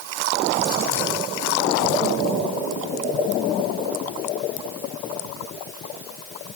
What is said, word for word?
(no speech)